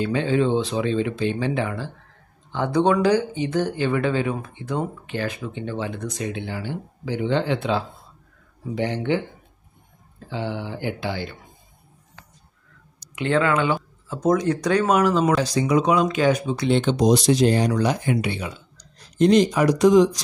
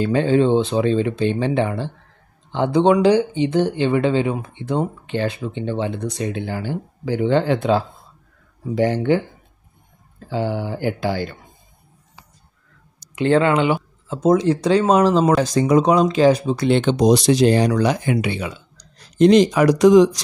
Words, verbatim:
Payment ഒരു sorry ഒരു പേയ്മെൻ്റാണ്. അതുകൊണ്ട് ഇത് എവിടെ വരും? ഇതും ക്യാഷ് ബുക്കിൻ്റെ വലത് സൈഡിലാണ് വരിക. എത്ര? ബാങ്ക് എട്ടായിരം. ക്ലിയർ ആണല്ലോ? അപ്പോൾ ഇത്രയുമാണ് നമ്മുടെ സിംഗിൾ കോളം ക്യാഷ് ബുക്കിലേക്ക് പോസ്റ്റ് ചെയ്യാനുള്ള എൻട്രികൾ. ഇനി അടുത്തത്